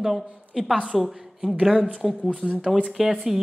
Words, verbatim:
e passou em grandes concursos. Então esquece isso.